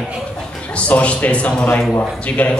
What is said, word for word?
そして侍は自害